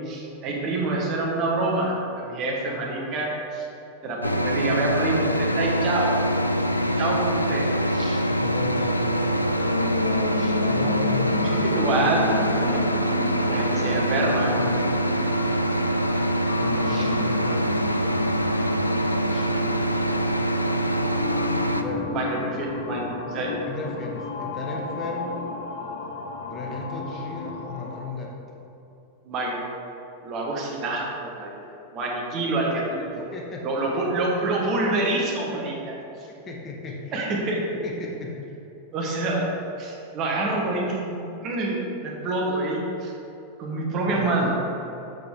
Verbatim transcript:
Hey primo, eso era una broma. Mi jefe, marica, era porque me diga, vea primo, usted está hinchado. Chao con usted. Igual. Sí, es perro, ¿eh? Baño, prefiero baño. ¿En serio? ¿Qué prefieres? ¿Estar enfermo por el resto de tu vida o matar un gato? Baño. Lo hago sin asco, lo aniquilo al que lo, lo, lo, lo pulverizo, marica. O sea, lo agarro, marica, me exploto ahí con mis propias manos.